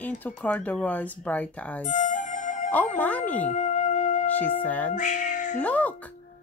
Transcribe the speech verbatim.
into Corduroy's bright eyes. "Oh, Mommy," she said, "look,